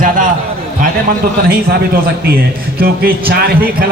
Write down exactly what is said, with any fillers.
ज्यादा फायदेमंद तो नहीं साबित हो सकती है, क्योंकि चार ही